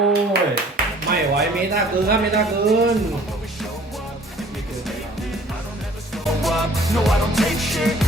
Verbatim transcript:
โอ้ยไม่ไหวเมตาเกินครับเมตาเกิน